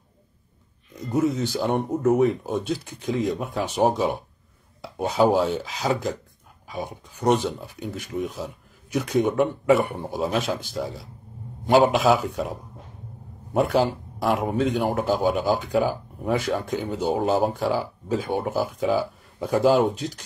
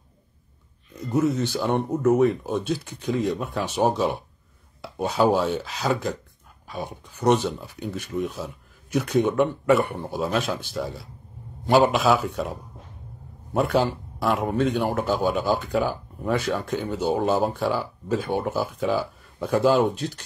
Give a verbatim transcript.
gurigiisa anoon u dhoweyn oo jidka kaliya markaan soo galo waxa waaye xargag waxa frozen af English loo yaqaan jirkeyga dhan dhagaxu noqdaa meeshaan istaaga maba dhaqaaqi karaba markaan aan rabo midigna u dhaqaaqo waa dhaqaaqi karaa meeshii aan ka imid oo u laaban karaa bidix oo u dhaqaaqi karaa laakiin hadaan jidka